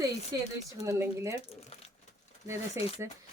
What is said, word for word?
size ചെയ്ത് വെച്ചിട്ടുണ്ടെങ്കിൽ ഇതേ സൈസ്